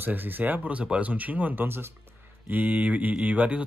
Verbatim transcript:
No sé si sea, pero se parece un chingo, entonces... Y, y, y varios